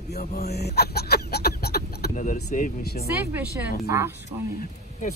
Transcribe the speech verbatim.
یا باید نداره سیف میشه. سیف بشه. پخش کنیم.